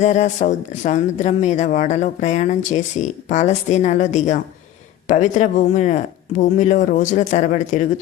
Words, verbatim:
జరా సముద్రం మీద ఓడలో ప్రయాణం చేసి పాలస్తీనాలో దిగాం. పవిత్ర భూమి భూమిలో రోజుల తరబడి తిరుగుతూ